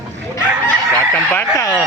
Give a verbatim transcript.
Batang bata oh.